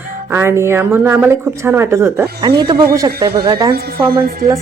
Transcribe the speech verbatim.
आणि म्हणून आम्हाला खूप छान वाटत होतं. आणि इथं बघू शकताय बघा, डान्स परफॉर्मन्सला